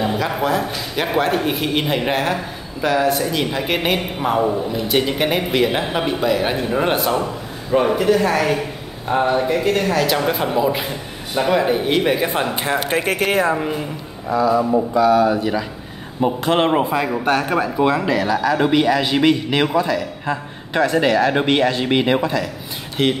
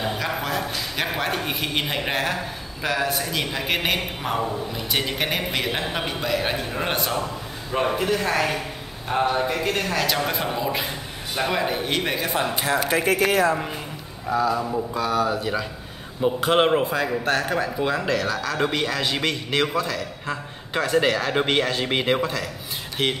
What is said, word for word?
Gắt quá, gắt quá thì khi in hình ra á, chúng ta sẽ nhìn thấy cái nét màu mình trên những cái nét viền á, nó bị bể ra, nhìn nó rất là xấu. Rồi cái thứ hai, à, cái cái thứ hai trong cái phần một là các bạn để ý về cái phần cái cái cái um, uh, mục uh, gì rồi, mục color profile của chúng ta, các bạn cố gắng để là Adobe R G B nếu có thể ha, các bạn sẽ để Adobe R G B nếu có thể. Thì